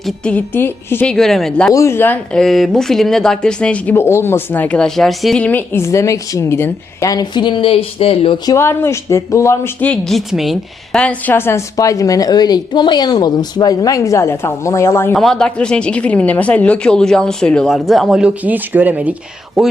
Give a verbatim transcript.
gitti gitti hiç şey göremediler. O yüzden e, bu filmde Doctor Strange gibi olmasın arkadaşlar. Siz filmi izlemek için gidin. Yani filmde işte Loki varmış, Deadpool varmış diye gitmeyin. Ben şahsen Spider-Man'e öyle gittim ama yanılmadım. Spider-Man güzel ya, tamam, ona yalan yok. Ama Doctor Strange iki filminde mesela Loki olacağını söylüyorlardı ama Loki'yi hiç göremedik. O